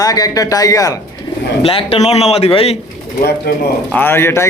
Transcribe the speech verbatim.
black একটা tiger, ব্ল্যাকটা নর নামাদি ভাই, ব্ল্যাকটা নর, আর এটা